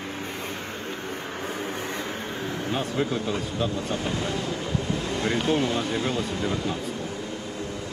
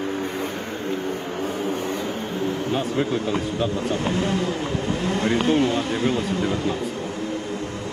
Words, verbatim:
Нас викликали сюди двадцятого березня. Орієнтовно у нас з'явилося дев'ятнадцятого.